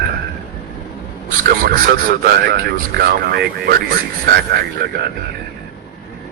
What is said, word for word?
उसका मकसद होता है कि उस गांव में एक बड़ी सी फैक्ट्री लगानी है।